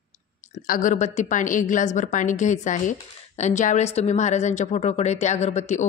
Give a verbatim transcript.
अगरबत्ती पाणी एक ग्लासभर पाणी घ्यायचं आहे आणि ज्यावेळेस तुम्ही महाराजांच्या फोटोकडे ते अगरबत्ती